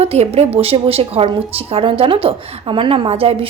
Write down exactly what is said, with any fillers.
থেবড়ে বসে বসে ঘর মুছছি, কারণ জানো তো আমার না মাজায়